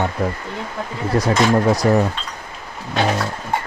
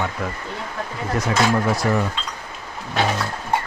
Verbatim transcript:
त्याच्यासाठी मग असं